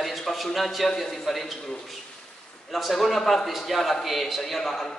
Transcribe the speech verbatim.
diferents personatges i els diferents grups. La segona part és ja la que seria la,